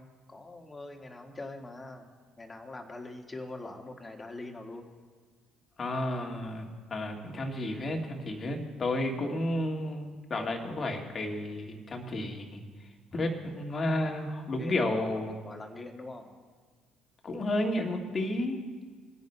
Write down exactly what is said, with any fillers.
Có ông ơi, ngày nào cũng chơi mà. Ngày nào cũng làm daily, chưa một lỡ một ngày daily nào luôn. À, à, cũng chăm chỉ phết, chăm chỉ phết. Tôi cũng dạo này cũng phải phải chăm chỉ phết mà đúng Nghiện kiểu đúng không? Gọi là nghiện đúng không? cũng hơi nghiện một tí.